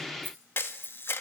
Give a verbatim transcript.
(no speech)